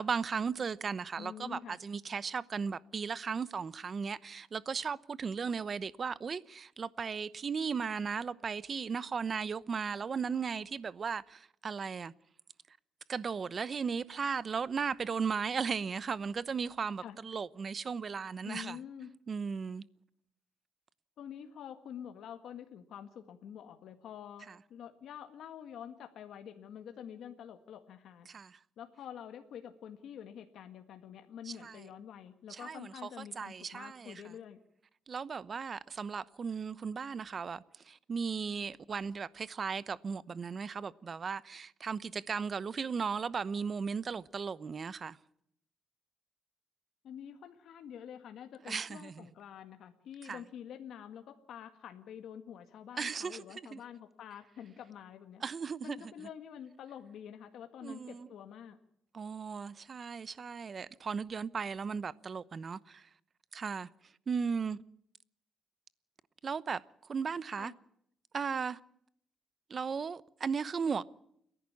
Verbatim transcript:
บางครั้งเจอกันน่ะค่ะ อืม คเราก็แบบอ่าะ จจะมี catch up กันแบบปีละครั้ง สอง ครั้ง เงี้ย แล้วก็ชอบพูดถึงเรื่องในวัยเด็กว่า "อุ๊ย เราไปที่นี่มานะ เราไปที่นครนายกมา แล้ววันนั้นไงที่แบบว่า" อะไรอะ "กระโดดแล้วทีนี้พลาด แล้วหน้าไปโดนไม้" อะไรอย่างเงี้ยค่ะ มันก็จะมีความแบคบ่ตะ ลกในช่วงเวลานั้น อืน่ะค่ะ ม อืม ตรงนี้พอคุณหมวกเล่า ก็นึกถึงความสุขของคุณหมวกออกเลย พอ ค่ะ ร ย่า เล่าย้อนกลับไปวัยเด็กเนาะ มันก็จะมีเรื่องตลก ๆ ฮา ค่ะ ๆ แล้วพอเราได้คุยกับคนที่อยู่ในเหตุการณ์เดียวกันตรงเนี้ย มันใเชหมือน่ จะย้อนวัย แล้วใชก็่ เหมือนค่อนข้าเงขจะาเขม้ีาใจ ความสุขใชมา่ก คุยค่ะ เรื่อย ๆ แล้วแบบว่าสำหรับคุณ คุณบ้านน่ะค่ะ แบบมีวันแบบคล้าย ๆ กับหมวกแบบนั้นไหมคะ? แบบ แบบว่าทำกิจกรรมกับลูกพี่ลูกน้อง แล้วแบบมีโมเมนต์ตลก ๆ อย่างเงี้ยค่ะ? อันนี้ค่อนข้างเยอะเลยค่ะ น่าจะเป็นช่วงสงกรานต์น่ะค่ะ ที่ค่บางะ ทีเล่นน้ำ แล้วก็ปาขันไปโดนหัวชาวบ้านเขา หรือว่าชาวบ้านเขาปาขันกลับมา อะไรแบบเนี้ย มันก็เป็นเรื่องที่มันตลกดีนะคะ แต่ว่าตออนนืนั้นเจ็บม ตัวมาก อ๋อ ใช่ ๆ แต่พอนึกย้อนไปแล้วมันแบบตลกอะเนาะ ค่ะ อืม แล้วแบบคุณบ้านคะ อ่า แล้วอันเนี้ยคือหมวก